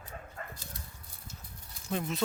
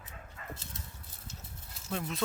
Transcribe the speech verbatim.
왜 무서워?